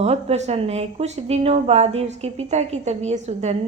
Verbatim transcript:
बहुत प्रसन्न है। कुछ दिनों बाद ही उसके पिता की तबीयत सुधरने